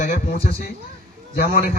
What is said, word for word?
জায়গায় পৌঁছেছি। যেমন